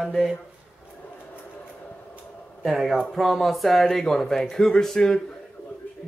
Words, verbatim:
Sunday. Then I got prom on Saturday, going to Vancouver soon.